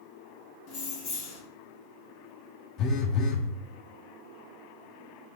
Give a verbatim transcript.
(no speech)